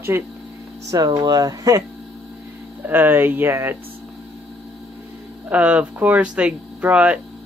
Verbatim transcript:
it. So, uh, uh, yeah, it's, uh, of course, they brought